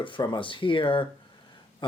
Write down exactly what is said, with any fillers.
from us here.